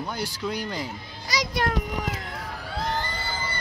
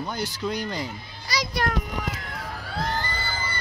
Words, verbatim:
Why are you screaming? I don't want.